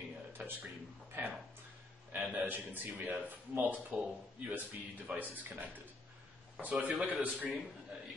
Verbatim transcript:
a touchscreen panel. And as you can see, we have multiple U S B devices connected. So if you look at the screen, uh, you